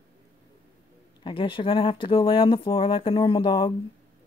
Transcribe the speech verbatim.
I guess you're gonna have to go lay on the floor like a normal dog.